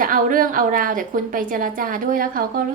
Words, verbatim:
จะเอาเรื่องเอาราวแต่คุณไปเจรจาด้วยแล้วเขาก็